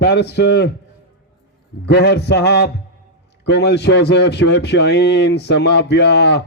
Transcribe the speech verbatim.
Barrister Gohar Sahab, Komal Joseph, Shoaib Shaheen, Samabia,